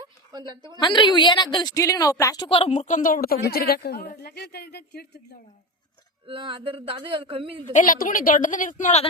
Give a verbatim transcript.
ಅಂದ್ರೆ ಇವು ಏನಾಗಲ್ಲ ಸ್ಟೀಲಿಗೆ ನಾವು ಪ್ಲಾಸ್ಟಿಕ್ ಹೊರ ಮುರ್ಕೊಂಡ್ ಹೋಗ್ಬಿಡ್ತಾವ ಮುಚ್ಚಿರ್ಗಾಕ ಅದ್ರದ್ದು ಅದು ಕಮ್ಮಿ ಇಲ್ಲ ತಗೊಂಡಿ ದೊಡ್ಡದನ್ನ ಇರ್ತ ನೋಡ ಅದನ್ನ